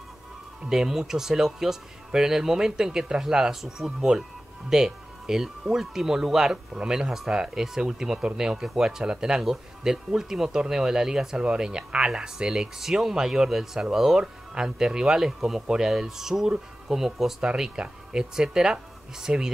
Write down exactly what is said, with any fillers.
de muchos elogios, pero en el momento en que traslada su fútbol de el último lugar, por lo menos hasta ese último torneo que juega Chalatenango, del último torneo de la Liga Salvadoreña a la selección mayor del Salvador, ante rivales como Corea del Sur, como Costa Rica, etcétera, es evidente